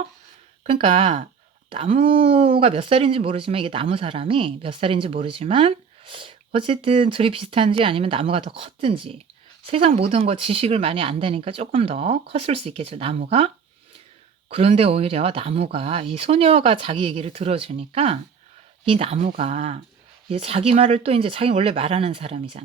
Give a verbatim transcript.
그러니까 나무가 몇 살인지 모르지만 이게 나무 사람이 몇 살인지 모르지만 어쨌든 둘이 비슷한지 아니면 나무가 더 컸든지 세상 모든 거 지식을 많이 안다니까 조금 더 컸을 수 있겠죠, 나무가. 그런데 오히려 나무가 이 소녀가 자기 얘기를 들어주니까 이 나무가 이제 자기 말을 또 이제 자기 원래 말하는 사람이잖아.